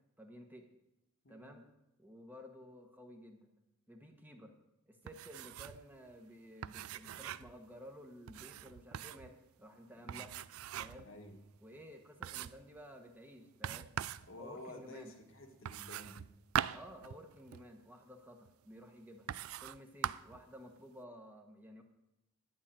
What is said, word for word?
فبينتقل. تمام. وبرده قوي جدا. ببي كيبر، الست اللي كان بي... كانت مأجره له البيت ولا مش عارف ايه، مات راح انتقم لها. فاهم؟ ايوه. وايه قصه الانتقام دي بقى بتعيش. فاهم؟ هو هو دايس في حته الانتقام. اه وركينج مان، واحده خطر بيروح يجيبها. فيلم سيف، واحده مطلوبه يعني